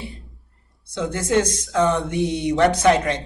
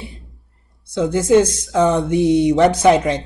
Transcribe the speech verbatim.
So this is uh, the website right